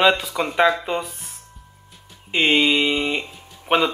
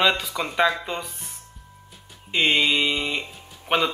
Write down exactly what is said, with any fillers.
de tus contactos y cuando